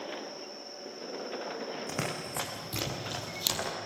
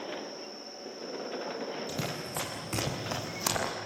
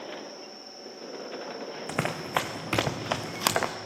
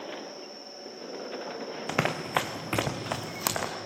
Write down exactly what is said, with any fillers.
(no speech)